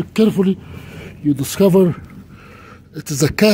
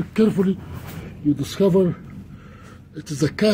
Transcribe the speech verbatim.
Carefully, you discover it is a cat.